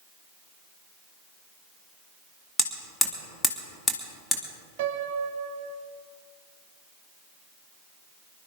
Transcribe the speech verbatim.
(no speech)